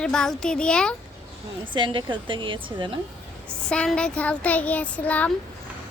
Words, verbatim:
বালতি দিয়ে স্যান্ডে খেলতে গিয়েছিলে না? স্যান্ডে খেলতে গিয়েছিলাম।